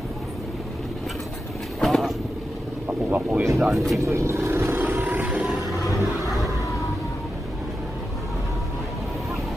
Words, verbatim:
Ah, ako-ako yung daan dito eh.